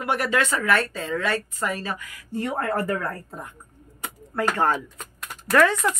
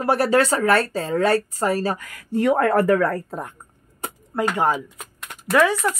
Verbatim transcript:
Kumbaga, there's a right eh, right sign na you are on the right track. My God. There is a